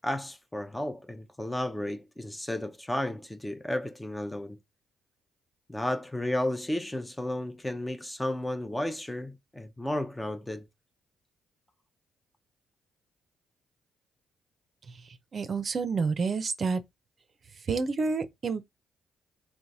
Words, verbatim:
ask for help and collaborate instead of trying to do everything alone. That realizations alone can make someone wiser and more grounded. I also noticed that failure im-